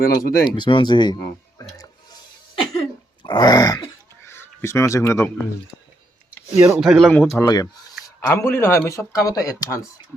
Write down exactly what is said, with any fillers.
Bismillahirrahmanirrahim. Bismillahirrahmanirrahim. ইয়াৰ উঠাই গেলাক বহুত ভাল লাগে। আম বুলি নহয়, মই সব কামতে এডভান্স।